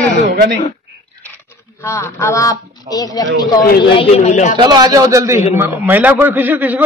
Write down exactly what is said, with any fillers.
होगा नहीं। हाँ, अब आप एक व्यक्ति को, चलो आ जाओ जल्दी। महिला कोई किसी किसी को